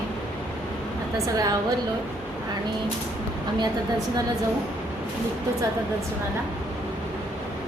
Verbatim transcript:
आता सगळं आवरलो आणि आम्ही आता दर्शनाला जाऊ, निघतोच आता दर्शनाला.